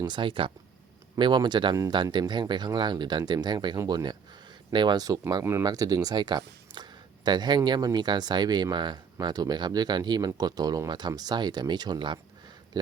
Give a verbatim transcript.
ดึงไส้กลับไม่ว่ามันจะดันดันเต็มแท่งไปข้างล่างหรือดันเต็มแท่งไปข้างบนเนี่ยในวันศุกร์มักมันมักจะดึงไส้กลับแต่แท่งเนี้ยมันมีการไซด์เวย์มามาถูกไหมครับด้วยการที่มันกดตัวลงมาทำไส้แต่ไม่ชนรับ